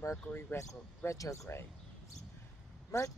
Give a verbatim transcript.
Mercury retrograde. Mer